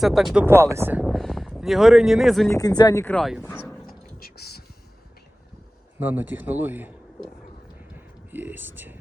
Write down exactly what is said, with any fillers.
Це так допалися. Ні гори, ні низу, ні кінця, ні краю. Нанотехнології. Єсть.